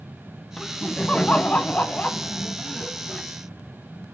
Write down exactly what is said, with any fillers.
(no speech)